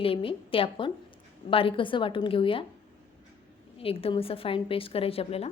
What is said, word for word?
मी ते आपण बारीक असं वाटून घेऊया. एकदम असं फाईन पेस्ट करायची आपल्याला.